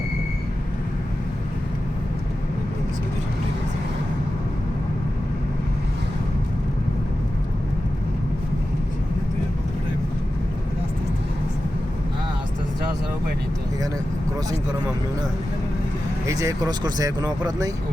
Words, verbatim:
এখানে ক্রসিং করো মামনি না, এই যে ক্রস করছে এর কোনো অপরাধ নাই।